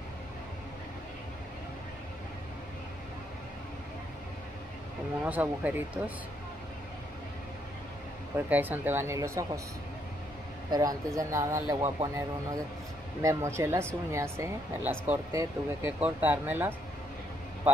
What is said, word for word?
como unos agujeritos, porque ahí son te van a ir los ojos. Pero antes de nada le voy a poner uno de... Me moché las uñas, ¿eh? Me las corté, tuve que cortármelas